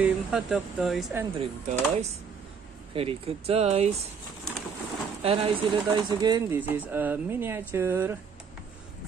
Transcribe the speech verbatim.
Hot dog toys and drink toys. Very good toys. And I see the toys again. This is a miniature